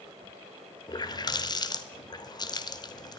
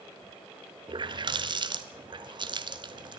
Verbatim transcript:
(no speech)